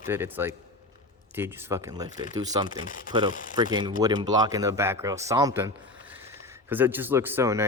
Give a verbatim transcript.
It's like, dude, just fucking lift it. Do something. Put a freaking wooden block in the back or something. Because it just looks so nice.